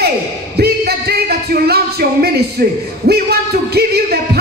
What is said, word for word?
Be the day that you launch your ministry. We want to give you the power.